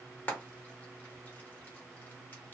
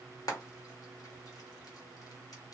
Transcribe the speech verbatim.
(no speech)